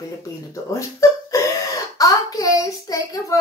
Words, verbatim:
Pilipino doon. Okay, stay for